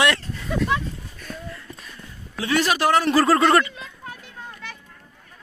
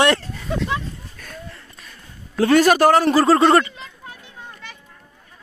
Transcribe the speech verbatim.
Lebih besar tuh orang gur gur gur gur.